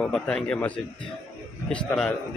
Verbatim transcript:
बताएंगे मस्जिद किस तरह